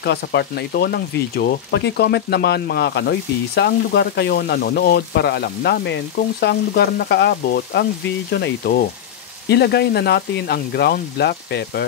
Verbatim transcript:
ka sa part na ito ng video, paki-comment naman mga kanoypi saang lugar kayo nanonood para alam namin kung saang lugar nakaabot ang video na ito. Ilagay na natin ang ground black pepper.